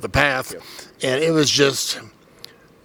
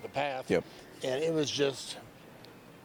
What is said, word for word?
the path, yep. and it was just